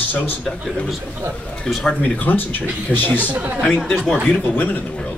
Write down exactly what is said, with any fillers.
So seductive. It was, it was hard for me to concentrate because she's, I mean, there's more beautiful women in the world.